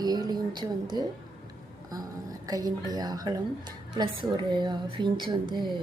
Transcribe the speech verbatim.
ஏழு இன்ச்சு வந்து கையினுடைய அகலம் ப்ளஸ் ஒரு ஹாஃப் இன்ச்சு வந்து